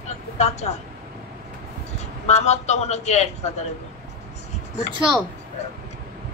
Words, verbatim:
চাচা মামার তো মনে গ্র্যান্ডফাদার হবে বুঝছো